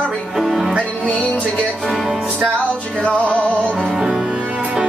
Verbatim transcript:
Sorry, I didn't mean to get nostalgic at all.